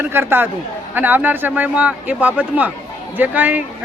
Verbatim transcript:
કરતા હતું અને આવનાર સમયમાં એ બાબતમાં જે કાંઈ